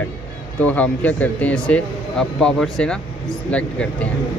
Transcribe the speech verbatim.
तो हम क्या करते हैं, इसे अब पावर से ना सिलेक्ट करते हैं।